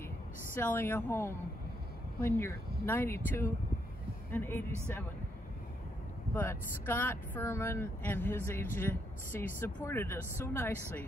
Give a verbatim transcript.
selling a home when you're ninety-two and eighty-seven. But Scott Furman and his agency supported us so nicely.